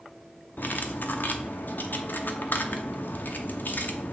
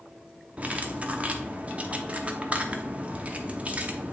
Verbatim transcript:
(no speech)